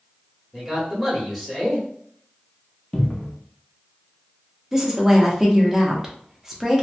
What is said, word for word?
They got the money, you say? This is the way I figure it out. Sprague